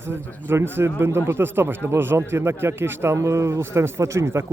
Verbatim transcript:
rolnicy będą protestować, no bo rząd jednak jakieś tam ustępstwa czyni, tak?